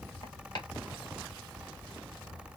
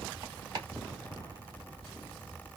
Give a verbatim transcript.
(no speech)